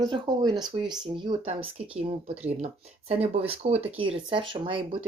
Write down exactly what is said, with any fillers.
Розраховую на свою сім'ю, там скільки йому потрібно. Це не обов'язково такий рецепт, що має бути